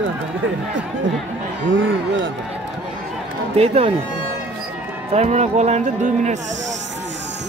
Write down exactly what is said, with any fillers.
त्यही त हो नि चार मिनट गोला हुन्छ दुई मिनट